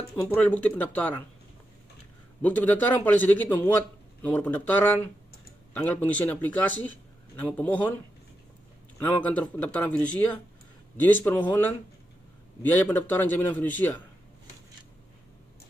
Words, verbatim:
memperoleh bukti pendaftaran. Bukti pendaftaran paling sedikit memuat nomor pendaftaran, tanggal pengisian aplikasi, nama pemohon, nama kantor pendaftaran fidusia, jenis permohonan, biaya pendaftaran jaminan fidusia.